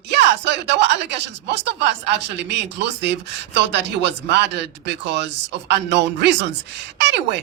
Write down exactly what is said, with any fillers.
Yeah, so there were allegations. Most of us, actually, me inclusive, thought that he was murdered because of unknown reasons. Anyway,